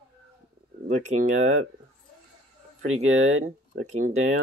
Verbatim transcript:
Looking up, pretty good. Looking down.